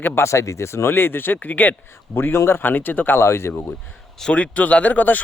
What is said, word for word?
বাঁচাই দিতেছে, নইলে এই দেশের ক্রিকেট বুড়িগঙ্গার পানির চেয়ে তো কালা হয়ে যাবে। চরিত্র যাদের কথা